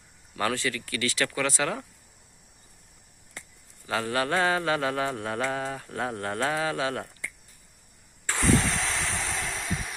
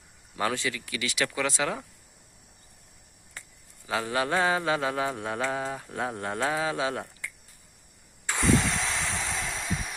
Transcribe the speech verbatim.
মানুষের কি ডিস্টার্ব করা ছাড়া। লা লা লা লা লা লা লা লা লা লা লা লা।